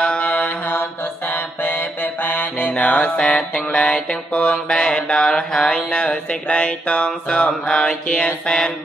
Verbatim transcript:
nó xaทั้งหลายทั้งปวงได้ดอลหายเนื้อสิกได้ต้องสมหายเชียแสน